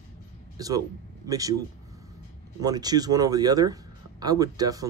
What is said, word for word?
is what makes you want to choose one over the other, I would definitely